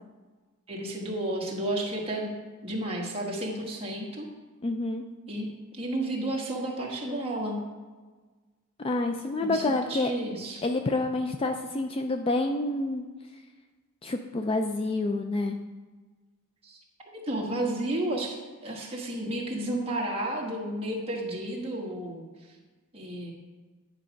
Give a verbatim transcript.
Ele se doou, se doou acho que até demais, sabe, cem por cento, Uhum. e e não vi doação da parte dela. Ah, isso não é Não bacana, porque senti isso. ele provavelmente tá se sentindo bem, tipo, vazio, né? Então, vazio, acho que acho que, assim, meio que desamparado, meio perdido, e